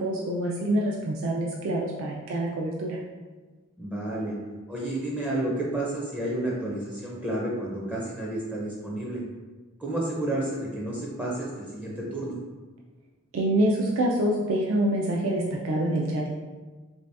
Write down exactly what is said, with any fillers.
o asigne responsables claros para cada cobertura. Vale. Oye, y dime algo, ¿qué pasa si hay una actualización clave cuando casi nadie está disponible? ¿Cómo asegurarse de que no se pase hasta el siguiente turno? En esos casos, deja un mensaje destacado en el chat